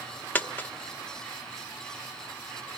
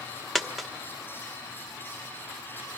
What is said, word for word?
(no speech)